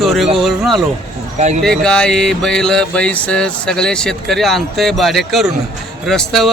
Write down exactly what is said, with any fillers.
कोरेगाववरून आलो. ते गाय बैल बैस सगळे शेतकरी आणतंय भाडे करून रस्त्यावर